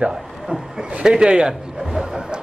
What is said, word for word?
সেটাই আর কি।